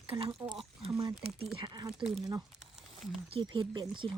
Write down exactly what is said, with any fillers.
กำลังออกประมาณแต่ตีหาเขาตื่นนะเนาะเก็บเห็ดเบนคิด